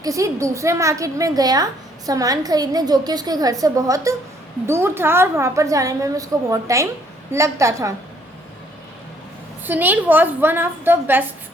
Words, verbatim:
किसी दूसरे मार्केट में गया सामान खरीदने, जो कि उसके घर से बहुत दूर था और वहाँ पर जाने में उसको बहुत टाइम लगता था। Sunil was one of the best